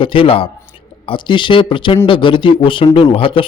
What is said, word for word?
कथेला अतिशय प्रचंड गर्दी ओसंडून वाहत असतो.